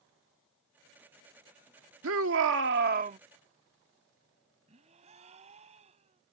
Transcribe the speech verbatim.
Who, um...